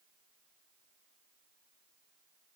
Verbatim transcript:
(no speech)